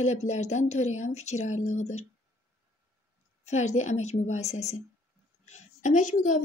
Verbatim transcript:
tələblərdən törəyən fikir ayrılığıdır. Fərdi əmək mübahisəsi. Əmək müqaviləsi